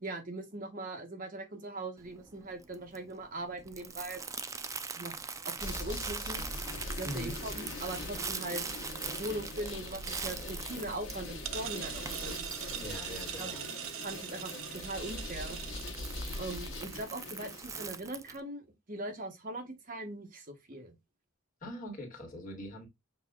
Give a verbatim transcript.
ja, die müssen noch mal sind weiter weg von zu Hause, die müssen halt dann wahrscheinlich noch mal arbeiten nebenbei, was auch für uns müssen, die aus der Ehe kommen, aber trotzdem halt Wohnung finden und sowas ist ja ein viel mehr Aufwand im Vorhinein. Ja, ja, das fand ich jetzt einfach total unfair. Um, und ich glaube auch, soweit ich mich daran erinnern kann, die Leute aus Holland, die zahlen nicht so viel. Ah, okay, krass. Also die haben